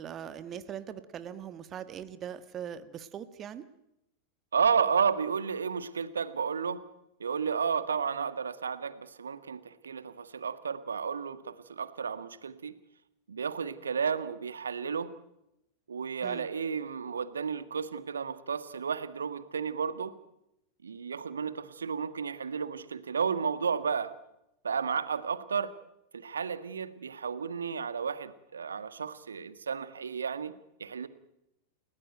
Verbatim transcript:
الناس اللي أنت بتكلمهم مساعد آلي ده في بالصوت يعني؟ آه، آه، بيقول لي: "إيه مشكلتك؟" باقول له، يقول لي: "آه، طبعًا أقدر أساعدك، بس ممكن تحكي لي تفاصيل أكتر." باقول له تفاصيل أكتر عن مشكلتي، بياخد الكلام وبيحلّله، إمم. وألاقيه م ودّاني لقسم كده مختص لواحد روبوت تاني برضه، ياخد منّي تفاصيل وممكن يحل لي مشكلتي. لو الموضوع بقى بقى معقّد أكتر، في الحالة ديّة بيحوّلني على واحد على شخص إنسان حقيقي يعني يحل